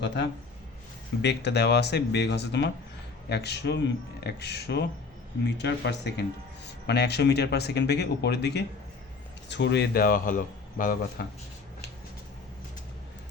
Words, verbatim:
কথা বেগটা দেওয়া আছে, বেগ হচ্ছে তোমার একশো একশো মিটার পার সেকেন্ড, মানে একশো মিটার পার সেকেন্ড বেগে উপরের দিকে ছড়িয়ে দেওয়া হলো। ভালো কথা।